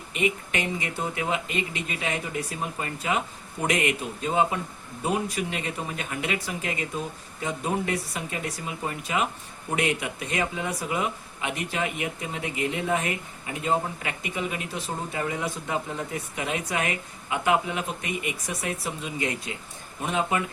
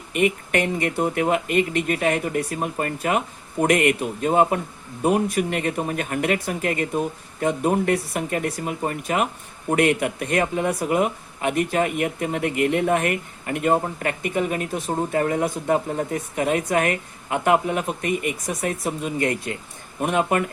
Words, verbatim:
एक टेन घेतो तेव्हा एक डिजिट आहे तो डेसिमल पॉईंटच्या पुढे येतो. जेव्हा आपण दोन शून्य घेतो म्हणजे हंड्रेड संख्या घेतो तेव्हा दोन डेस संख्या डेसिमल पॉईंटच्या पुढे येतात. तर हे आपल्याला सगळं आधीच्या इयत्तेमध्ये गेलेलं आहे आणि जेव्हा आपण प्रॅक्टिकल गणित सोडू त्यावेळेला सुद्धा आपल्याला ते करायचं आहे. आता आपल्याला फक्त ही एक्सरसाइज समजून घ्यायची आहे म्हणून आपण